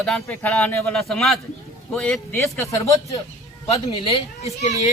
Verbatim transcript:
मैदान पे खड़ा होने वाला समाज को एक देश का सर्वोच्च पद मिले, इसके लिए